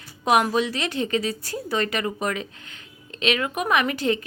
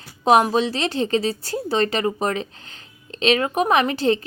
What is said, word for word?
কম্বল দিয়ে ঢেকে দিচ্ছি দইটার উপরে। এরকম আমি ঢেকে